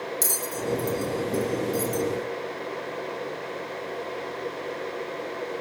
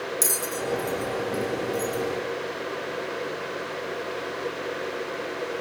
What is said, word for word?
(no speech)